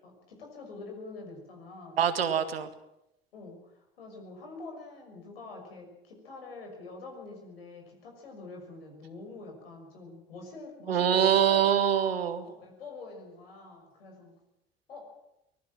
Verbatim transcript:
막 기타 치면서 노래 부르는 애들 있잖아. 맞아, 맞아. 어. 그래가지고 한 번은 누가 이렇게 기타를 이렇게 여자분이신데 기타 치면서 노래 부르는데 너무 약간 좀 멋있 멋있는 오. 어, 예뻐 보이는 거야. 그래서 어